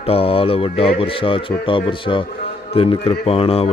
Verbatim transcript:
ਢਾਲ, ਵੱਡਾ ਬਰਛਾ, ਛੋਟਾ ਬਰਛਾ, ਤਿੰਨ ਕਿਰਪਾਨਾਂ,